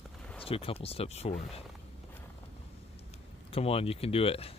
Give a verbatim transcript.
Let's do a couple steps forward. Come on, you can do it.